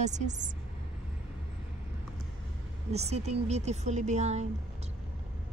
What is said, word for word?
Is sitting beautifully behind.